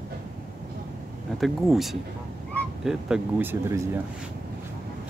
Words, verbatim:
Это гуси. Это гуси, друзья.